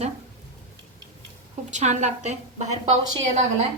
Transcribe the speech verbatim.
खूप छान लागतंय. बाहेर पाऊस यायला लागलाय.